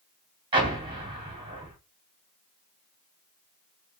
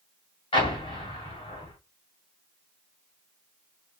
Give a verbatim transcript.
(no speech)